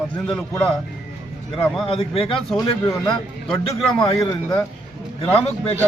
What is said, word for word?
ಹದಿನಿಂದಲೂ ಕೂಡ ಗ್ರಾಮ ಅದಕ್ಕೆ ಬೇಕಾದ ಸೌಲಭ್ಯವನ್ನು ದೊಡ್ಡ ಗ್ರಾಮ ಆಗಿರೋದ್ರಿಂದ ಗ್ರಾಮಕ್ಕೆ ಬೇಕಾದ